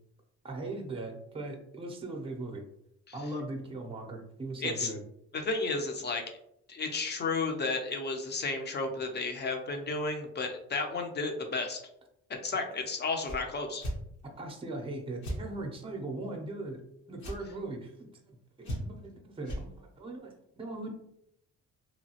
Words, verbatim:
I hated that, but it was still a good movie. I loved the Killmonger. He was so It's good. the thing is, it's like it's true that it was the same trope that they have been doing, but that one did it the best. It's not, it's also not close. I, I still hate that every single one did it. The first movie.